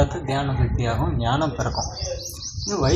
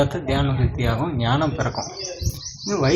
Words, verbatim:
தியான சித்தியாகும், ஞானம் பிறக்கும். இது